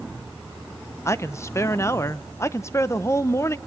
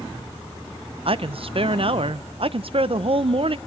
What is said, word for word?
I can spare an hour. I can spare the whole morning.